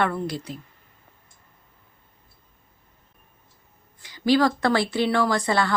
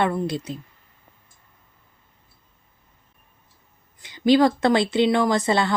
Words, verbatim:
काढून घेते। मी फक्त मैत्रिणींनो मसाला हा